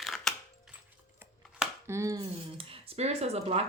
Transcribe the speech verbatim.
Mm. Spirit says a block